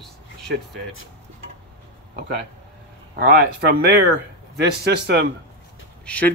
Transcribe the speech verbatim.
should fit. Okay. All right. From there, this system should